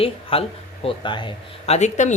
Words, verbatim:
हल होता है। अधिकतम